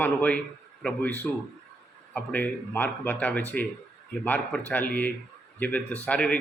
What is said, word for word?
હોય પ્રભુ ઈસુ આપણે માર્ગ બતાવે છે એ માર્ગ પર ચાલીએ, જેવી રીતે શારીરિક